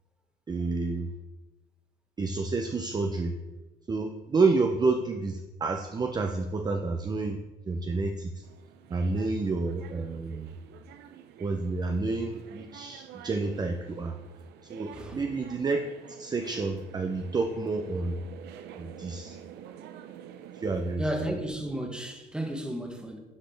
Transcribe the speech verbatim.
a a successful surgery. So knowing your blood group is as much as important as knowing your genetics and knowing your um what's the name and knowing which genotype you are. So maybe in the next section I will talk more on on this. If you agree. Yeah, thank you so much. Thank you so much for